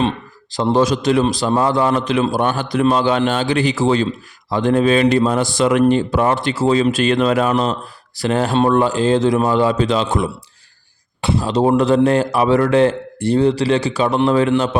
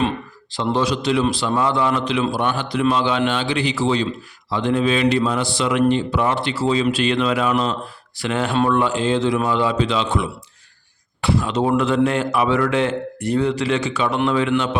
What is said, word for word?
സന്തോഷത്തിലും സമാധാനത്തിലും റാഹത്തിലുമാകാൻ ആഗ്രഹിക്കുകയും അതിനുവേണ്ടി മനസ്സറിഞ്ഞ് പ്രാർത്ഥിക്കുകയും ചെയ്യുന്നവരാണ് സ്നേഹമുള്ള ഏതൊരു മാതാപിതാക്കളും. അതുകൊണ്ട് തന്നെ അവരുടെ ജീവിതത്തിലേക്ക് കടന്നു വരുന്ന